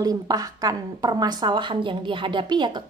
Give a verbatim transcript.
melimpahkan permasalahan yang dia hadapi ya ke